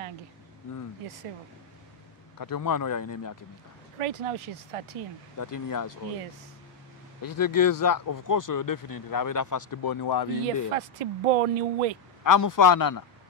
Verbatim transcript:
yange. Mm. Yes, sir. Kati omwana oyo alina emyaka emeka? Right now she's thirteen. thirteen years old. Yes. Ekitegeeza of course oyo definitely abeera first born wa binde. Ye first born we. Amufaanana.